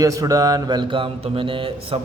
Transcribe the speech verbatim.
Dear student welcome. तो मैंने सब